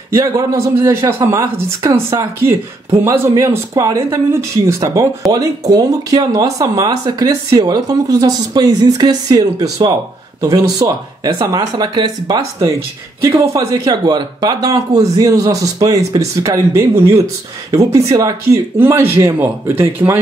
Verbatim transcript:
E agora nós vamos deixar essa massa descansar aqui por mais ou menos quarenta minutinhos, tá bom? Olhem como que a nossa massa cresceu. Olha como que os nossos pãezinhos cresceram, pessoal. Estão vendo só? Essa massa ela cresce bastante. O que, que eu vou fazer aqui agora? Para dar uma corzinha nos nossos pães, para eles ficarem bem bonitos, eu vou pincelar aqui uma gema, ó. Eu tenho aqui uma